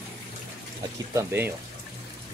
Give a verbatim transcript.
Aqui também, ó.